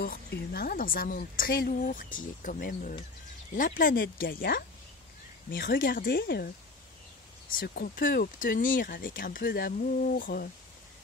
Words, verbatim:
corps humain dans un monde très lourd qui est quand même euh, la planète Gaïa. Mais regardez euh, ce qu'on peut obtenir avec un peu d'amour, euh,